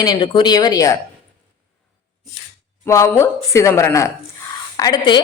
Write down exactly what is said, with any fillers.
என்று கூறியவர் யார்? வ உ சிதம்பரனார். அடுத்து